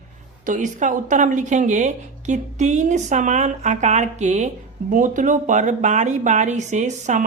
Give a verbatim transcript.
तो इसका उत्तर हम लिखेंगे कि तीन समान आकार के बोतलों पर बारी बारी से समान